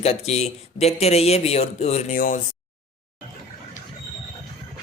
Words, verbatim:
की देखते रहिए व्यूअर न्यूज़।